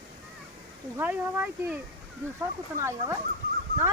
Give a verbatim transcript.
उघाई हवाई कि दूसरा कुछ ना आई हवा